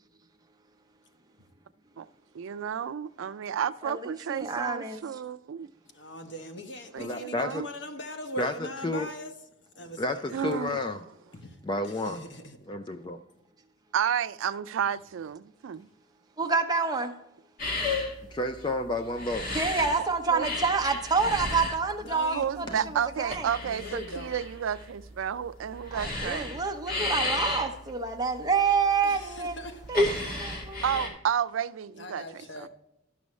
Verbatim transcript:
You know, I mean, I fuck with Trey Songz too. Oh damn, we can't we can't even do one of them battles where you're non-biased. That's a two round by one. Them two go. All right, I'm trying to. Hmm. Who got that one? Trey Songz by one vote. Yeah, that's what I'm trying to tell. I told her I got the underdog. Who's so ba- okay, okay. So Keita, you got Chris Brown. Who and who got Trey? Look, look what I lost to like that. Oh, oh, Raven, you got Trey Songz.